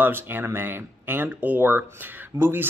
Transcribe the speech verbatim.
loves anime and or movies